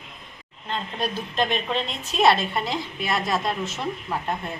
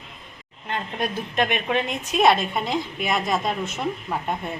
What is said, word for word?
নারকেলের দুধটা বের করে নিচ্ছি আর এখানে পেঁয়াজ আদা রসুন বাটা হয়ে